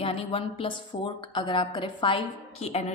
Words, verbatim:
यानी one plus four अगर आप करें फाइव की एनर्जी